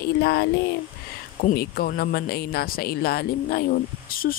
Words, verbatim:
ilalim. Kung ikaw naman ay nasa ilalim ngayon, sus